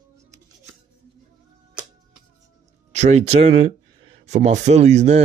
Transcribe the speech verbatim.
Trey Turner for my Phillies now.